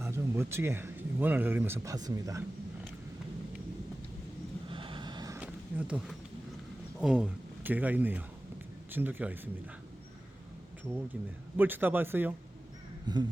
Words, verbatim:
아주 멋지게 원을 그리면서 팠습니다. 이것도 어 개가 있네요. 진돗개가 있습니다. 저기 있네. 뭘 쳐다봤어요?